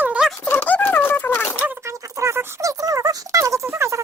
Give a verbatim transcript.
있는데요. 지금 일 분 정도 전에 왔어요. 그래서 방이 다 들어와서 이게 찍는 거고, 일단 여기 주소가 있어서